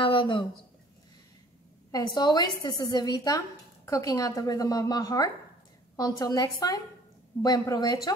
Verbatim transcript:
Hallelujah. As always, this is Evita, cooking at the rhythm of my heart. Until next time, buen provecho.